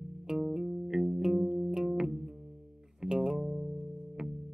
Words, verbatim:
(no speech)